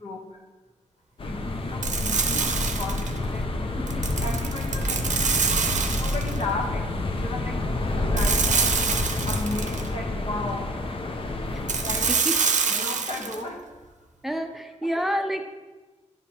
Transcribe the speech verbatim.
stroke. Nobody laughed at me. They were like, amazed, like, wow. Like, broke the door. Uh, yeah, like